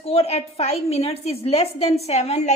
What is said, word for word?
score at five minutes is less than seven, like